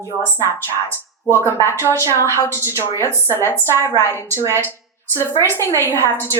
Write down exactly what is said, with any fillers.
your Snapchat. Welcome back to our channel, How To Tutorials. So let's dive right into it. So the first thing that you have to do